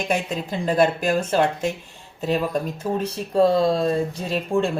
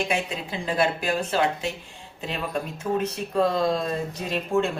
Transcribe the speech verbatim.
काहीतरी थंडगार प्यावंसं वाटतंय. तर हे बघा मी थोडीशी क जिरे पुढे